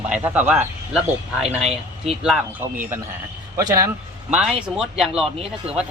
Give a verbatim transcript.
หมายถ้ากับว่าระบบภายในที่ล่างของเขามีปัญหาเพราะฉะนั้นไม้สมมติอย่างหลอดนี้ถ้าเกิดว่า